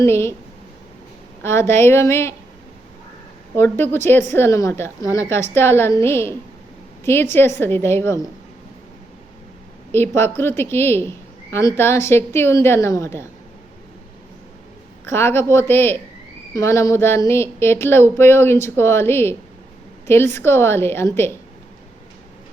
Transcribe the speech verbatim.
ఆ దైవమే ఒడ్డుకు చేర్చుతుంది అన్నమాట. మన కష్టాలన్నీ తీర్చేస్తుంది దైవము. ఈ ప్రకృతికి అంత శక్తి ఉంది అన్నమాట. కాకపోతే మనము దాన్ని ఎట్లా ఉపయోగించుకోవాలి తెలుసుకోవాలి అంతే.